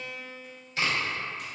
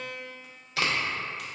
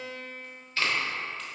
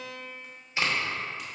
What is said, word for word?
(no speech)